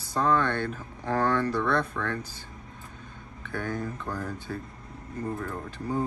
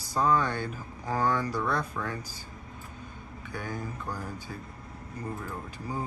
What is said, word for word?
side on the reference. Okay, go ahead and take, move it over to move.